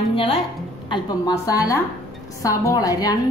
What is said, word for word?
മഞ്ഞൾ, അല്പം മസാല, സബോള രണ്ട്